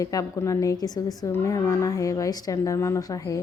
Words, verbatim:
Cup গোনা নেই, কিছু কিছু মেহমান আহে বা স্ট্যান্ডার্ড মানুষ আহে।